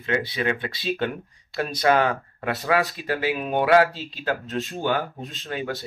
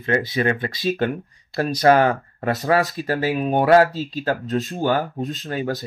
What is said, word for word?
direfleksikan kan sa ras-ras kita mengorati kitab Joshua, khususnya bahasa